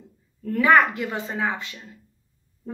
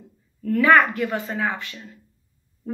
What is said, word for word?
not give us an option.